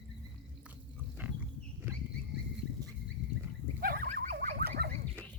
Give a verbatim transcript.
(no speech)